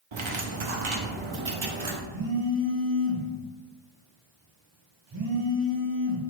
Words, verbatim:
(no speech)